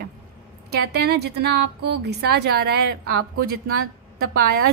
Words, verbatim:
कहते हैं ना, जितना आपको घिसा जा रहा है, आपको जितना तपाया